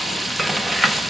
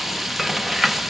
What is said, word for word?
(no speech)